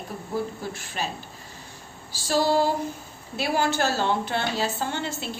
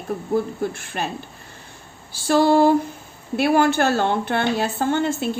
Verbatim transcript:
a good good friend. So they want a long term. Yes, someone is thinking